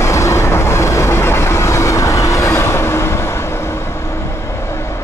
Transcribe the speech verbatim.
(no speech)